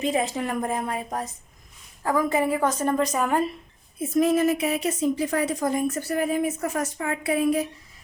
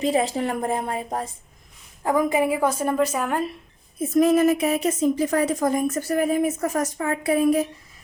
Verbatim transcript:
भी rational number है हमारे पास। अब हम करेंगे क्वेश्चन नंबर सेवन। इसमें इन्होंने कहा है कि सिंप्लीफाई द फॉलोइंग। सबसे पहले हम इसका फर्स्ट पार्ट करेंगे।